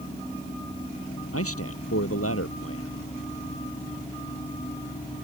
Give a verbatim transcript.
I stand for the latter plan.